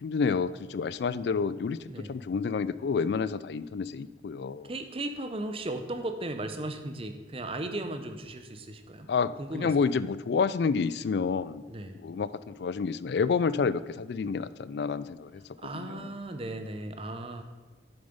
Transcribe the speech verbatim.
힘드네요. 진짜 말씀하신 대로 요리책도 참 네. 좋은 생각인데 그거 웬만해서 다 인터넷에 있고요. 케이 케이팝은 혹시 어떤 것 때문에 말씀하시는지 그냥 아이디어만 좀 주실 수 있으실까요? 아 그냥 뭐 궁금해서. 이제 뭐 좋아하시는 게 있으면 네. 뭐 음악 같은 거 좋아하시는 게 있으면 '앨범을 차라리 몇 개 사 드리는 게 낫지 않나.'라는 생각을 했었거든요. 아 네네. 아.